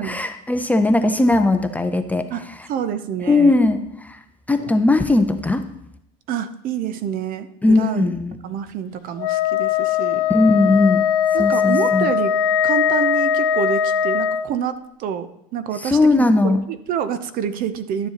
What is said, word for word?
美味しいよね。なんかシナモンとか入れて。あ、そうですうね。ん。あとマフィンとか。あ、いいですね。うブラウニーとかん。マフィンとかも好きですし、うんうん。なんそうか思ったよそうそう。り簡単に結構できて、なんか粉と、なんか私そう的にこうなの。プロが作るケーキってイ